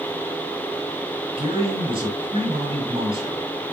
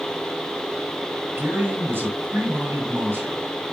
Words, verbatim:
Varian was a pre-modern monster.